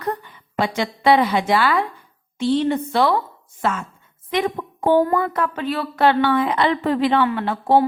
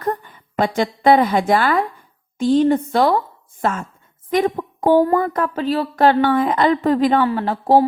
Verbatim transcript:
पचहत्तर हजार तीन सौ सात। सिर्फ कोमा का प्रयोग करना है, अल्प विराम बना कोमा